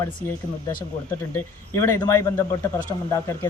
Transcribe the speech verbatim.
C ഐക്ക് നിർദ്ദേശം കൊടുത്തിട്ടുണ്ട്. ഇവിടെ ഇതുമായി ബന്ധപ്പെട്ട് പ്രശ്നമുണ്ടാക്കരുത്